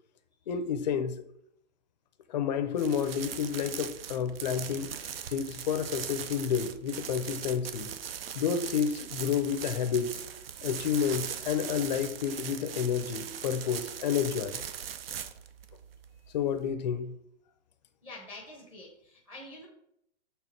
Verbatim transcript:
In essence, a mindful morning is like a, uh, planting seeds for a successful day with consistency. Those seeds grow with habits, achievements, and a life filled with energy, purpose, and a joy. So, what do you think? Yeah, that is great. And you know,